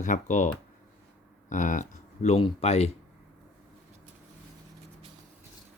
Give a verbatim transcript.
นะครับก็ลงไป